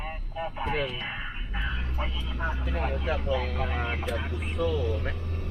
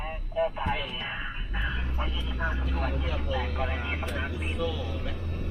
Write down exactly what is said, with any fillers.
เรื่องที่นุ่มจะคงจะบุโซ่ไหม